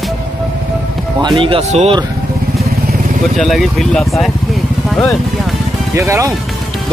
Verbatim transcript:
पानी का शोर कुछ अलग ही फील लाता है। ये कह रहा हूँ